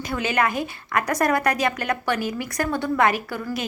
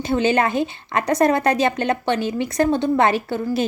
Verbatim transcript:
ठेवलेला आहे. आता सर्वात आधी आपल्याला पनीर मिक्सरमधून बारीक करून घ्यायचं